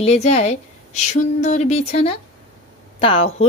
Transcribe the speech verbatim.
মিলে যায় সুন্দর বিছানা, তাহলে